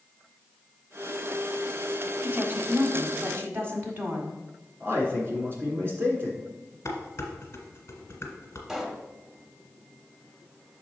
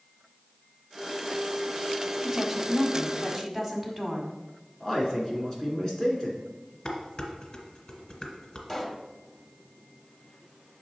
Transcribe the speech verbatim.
He touches nothing that she doesn't adore. I think he must be mistaken.